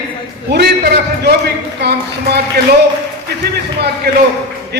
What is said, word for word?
पूरी तरह से जो भी काम समाज के लोग, किसी भी समाज के लोग